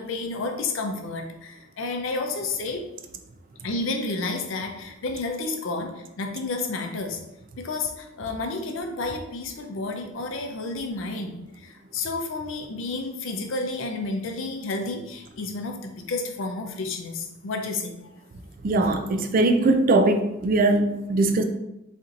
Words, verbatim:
pain or discomfort. And I also say, I even realize that when health is gone, nothing else matters because uh, money cannot buy a peaceful body or a healthy mind. So for me, being physically and mentally healthy is one of the biggest form of richness. What do you say? Yeah, it's very good topic we are discussing.